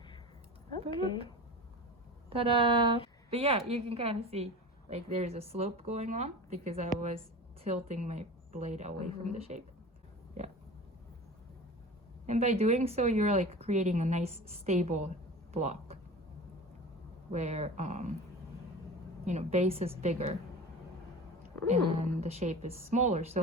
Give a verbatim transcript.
Okay. Ta-da! But yeah, you can kind of see like there's a slope going on because I was tilting my blade away mm-hmm. from the shape. Yeah. And by doing so, you're like creating a nice stable block where, um, you know, base is bigger mm. and the shape is smaller. So